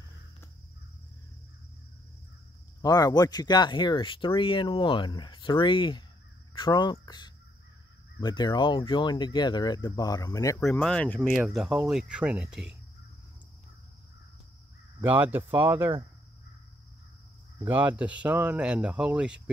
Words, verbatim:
All right, what you got here is three in one. Three trunks, but they're all joined together at the bottom. And it reminds me of the Holy Trinity. God the Father, God the Son, and the Holy Spirit.